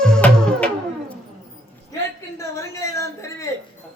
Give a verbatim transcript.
கேட்கின்ற வரங்களை நான் தருவேன்.